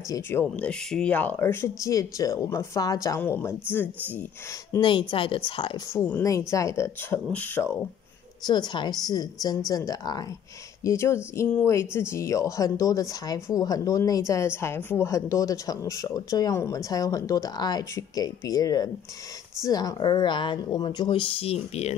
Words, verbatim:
解决我们的需要，而是借着我们发展我们自己内在的财富、内在的成熟，这才是真正的爱。也就因为自己有很多的财富，很多内在的财富，很多的成熟，这样我们才有很多的爱去给别人，自然而然我们就会吸引别人